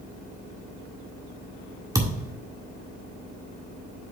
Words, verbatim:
(no speech)